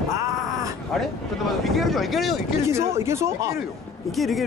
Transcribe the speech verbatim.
あああれちょっと待って、いけるじゃん、いけるよ、いけるいけそういけそう、いけるよ、いけるいける。